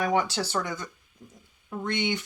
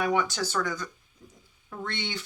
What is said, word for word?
I want to sort of re